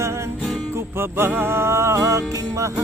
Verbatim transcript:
Ko pa ba aking mahal?